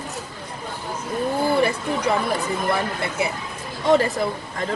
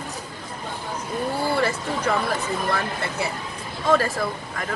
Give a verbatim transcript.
Ooh, there's two drumlets in one packet. Oh, there's a I don't